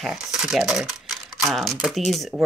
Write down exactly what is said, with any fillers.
packs together. Um, but these were